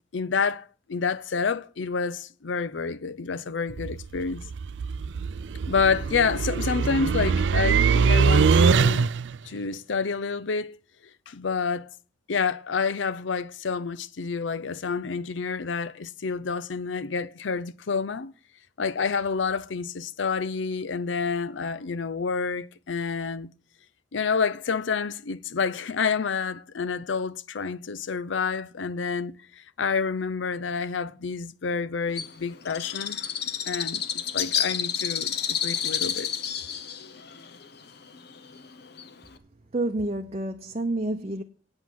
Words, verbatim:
in that in that setup, it was very very good. It was a very good experience. But yeah, so, sometimes like I, I want to, to study a little bit, but yeah, I have like so much to do, like a sound engineer that still doesn't uh, get her diploma. Like I have a lot of things to study, and then uh, you know, work, and you know, like sometimes it's like I am a, an adult trying to survive, and then I remember that I have this very very big passion, and it's like I need to, to sleep a little bit. Prove me you're good. Send me a video.